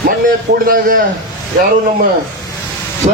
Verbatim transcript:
ಮೊನ್ನೆ ಕೂಡಿದಾಗ ಯಾರು ನಮ್ಮ